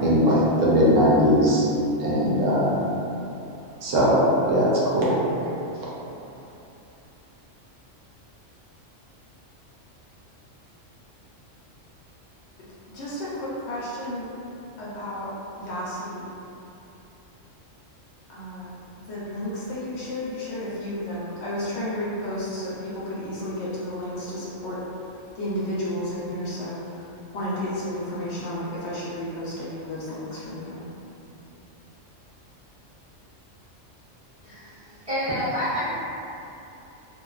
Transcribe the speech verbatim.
in like the mid nineties, and uh, so yeah, it's cool. Just a quick question about Yasi. Uh, the links that you shared, you shared a few of them. I was trying to repost so people could easily get to the links to support the individuals in here, so I wanted to get some information on if I should repost any of those links for you. And